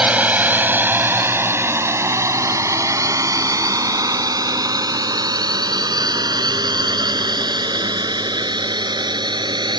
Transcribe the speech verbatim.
(no speech)